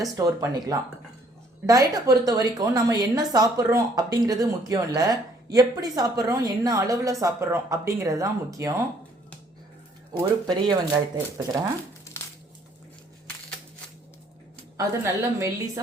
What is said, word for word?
Store பண்ணிக்கலாம். டயட்டை பொறுத்த வரைக்கும் நம்ம என்ன சாப்பிட்றோம் அப்படிங்கிறது முக்கியம் இல்லை, எப்படி சாப்பிட்றோம், என்ன அளவில் சாப்பிட்றோம் அப்படிங்கிறது தான் முக்கியம். ஒரு பெரிய வெங்காயத்தை எடுத்துக்கிறேன், அதை நல்லா மெல்லிசா